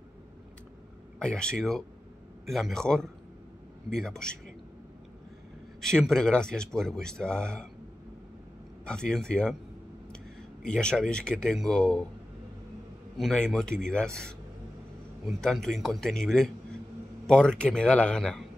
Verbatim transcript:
haya sido la mejor vida posible. Siempre gracias por vuestra paciencia, y ya sabéis que tengo una emotividad un tanto incontenible porque me da la gana.